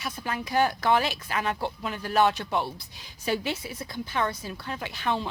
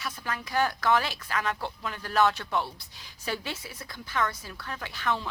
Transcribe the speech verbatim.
Casablanca garlics, and I've got one of the larger bulbs. So this is a comparison of kind of like how